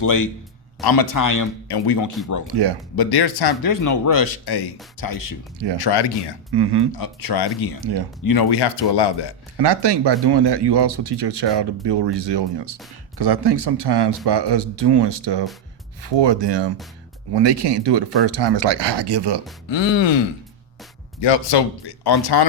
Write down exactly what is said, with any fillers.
Blake, I'm going to tie him, and we're going to keep rolling. Yeah. But there's time, there's no rush. Hey, tie your shoe. Yeah. Try it again. Mm-hmm. Uh, try it again. Yeah. You know, we have to allow that. And I think by doing that, you also teach your child to build resilience. Because I think sometimes by us doing stuff for them, when they can't do it the first time, it's like, ah, I give up. Mm. Yep. So autonomy